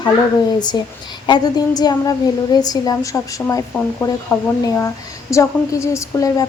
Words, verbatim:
ভালো রয়েছে। এতদিন যে আমরা ভেলোরে ছিলাম সব সময় ফোন করে খবর নেওয়া, যখন কিছু স্কুলের ব্যাপার